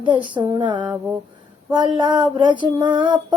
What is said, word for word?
સુણાવો વાલા વ્રજમાં